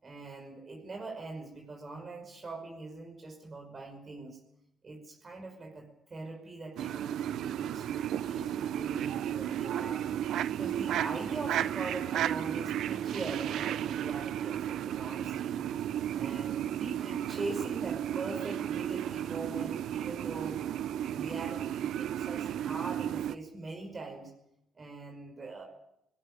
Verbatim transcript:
And it never ends because online shopping isn't just about buying things. It's kind of like a therapy that we use to relieve um, because the idea of security alone is trickier than the reality of it, in honesty. And we keep chasing that perfect delivery moment, even though reality hits us hard in the face many times. And uh,